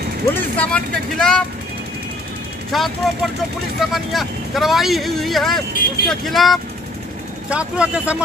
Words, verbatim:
police दमन के खिलाफ, छात्रों पर जो पुलिस दमन कार्रवाई हुई है उसके खिलाफ, छात्रों के सम्मान